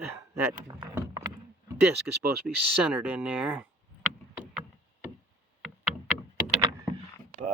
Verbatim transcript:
that disc is supposed to be centered in there.